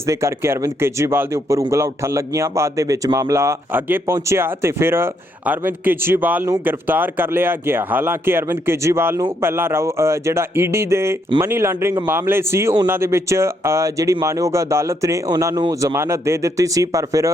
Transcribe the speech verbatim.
ਦੇ ਕਰਕੇ ਅਰਵਿੰਦ ਕੇਜਰੀਵਾਲ ਦੇ ਉੱਪਰ ਉਂਗਲਾਂ ਉੱਠਣ ਲੱਗੀਆਂ। ਬਾਅਦ ਦੇ ਵਿੱਚ ਮਾਮਲਾ ਅੱਗੇ ਪਹੁੰਚਿਆ ਤੇ ਫਿਰ ਅਰਵਿੰਦ ਕੇਜਰੀਵਾਲ ਨੂੰ ਗ੍ਰਿਫਤਾਰ ਕਰ ਲਿਆ ਗਿਆ। ਹਾਲਾਂਕਿ ਅਰਵਿੰਦ ਕੇਜਰੀਵਾਲ ਨੂੰ ਪਹਿਲਾਂ ਜਿਹੜਾ ਈਡੀ ਦੇ ਮਨੀ ਲਾਂਡਰਿੰਗ ਮਾਮਲੇ ਸੀ ਉਹਨਾਂ ਦੇ ਵਿੱਚ ਜਿਹੜੀ ਮਾਨਯੋਗ ਅਦਾਲਤ ਨੇ ਉਹਨਾਂ ਨੂੰ ਜ਼ਮਾਨਤ ਦੇ ਦਿੱਤੀ ਸੀ, ਪਰ ਫਿਰ